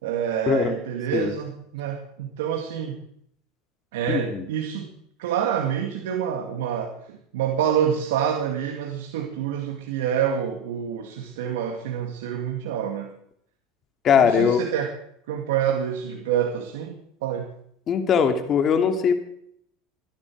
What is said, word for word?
É, sim. beleza, né? Então, assim, é, Uhum. isso claramente deu uma, uma, uma balançada ali nas estruturas do que é o, o sistema financeiro mundial, né? Eu não Cara, sei se você eu. tem acompanhado isso de perto assim. Fala aí. Então, tipo, eu não sei.